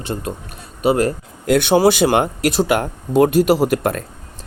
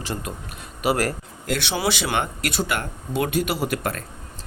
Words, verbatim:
পর্যন্ত, তবে এর সময়সীমা কিছুটা বর্ধিত হতে পারে।